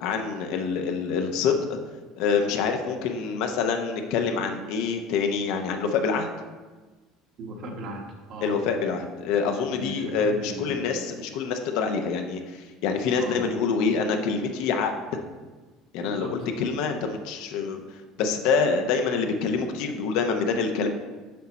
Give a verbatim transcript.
عن ال ال الصدق، آآ مش عارف ممكن مثلًا نتكلّم عن إيه تاني، يعني عن الوفاء بالعهد. الوفاء بالعهد، آه. الوفاء بالعهد، آآ أظن دي آآ مش كل الناس مش كل الناس تقدر عليها، يعني يعني في ناس دايمًا آه. يقولوا إيه، أنا كلمتي عقد، يعني أنا لو قُلت بالضبط. كلمة أنت مش بس ده دايمًا اللي بيتكلّموا كتير بيقولوا دايمًا ميدان الكلام